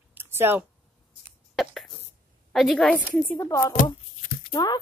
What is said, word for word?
So, yep. As you guys can see the bottle. Not